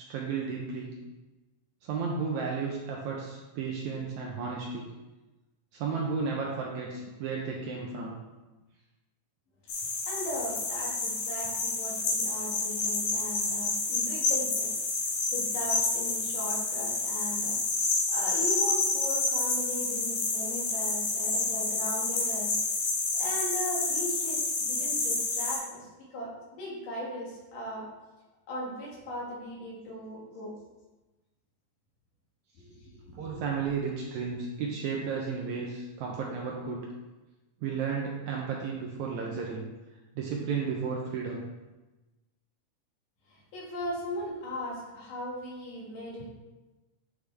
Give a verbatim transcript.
struggle deeply, someone who values efforts, patience, and honesty, someone who never forgets where they came from. And uh, that's exactly what we are building and uh, brick by brick without any shortcut. And uh, uh, you know, poor family didn't limit us, uh, it uh, grounded us. And uh, these trips didn't distract us because they guide us uh, on which path we need to go. Poor family, rich dreams, it shaped us in ways comfort never could. We learned empathy before luxury, discipline before freedom. If uh, someone asks how we made